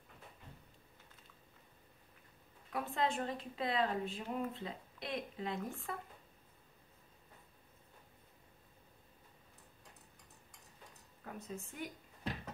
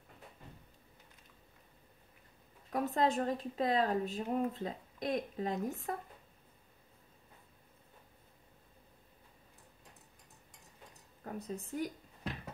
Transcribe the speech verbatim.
Comme ça, je récupère le girofle et l'anis. Comme ceci.